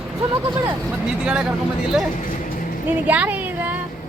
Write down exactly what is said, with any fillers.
ಮತ್ತೆ ನೀತಿ ಗಾಡಿ ಕರ್ಕೊಂಡ್ ಬಂದಿಲ್ಲ ನಿನಗೆ ಯಾರು ಹೇಳಿದ್ರ